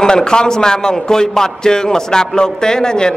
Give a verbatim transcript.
mình không mà mong cùi bọt trường mà đạp lột tế nó nhìn